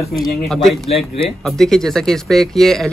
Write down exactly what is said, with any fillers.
मिल जाएंगे white black grey. अब देखिए जैसा कि इस पे एक ये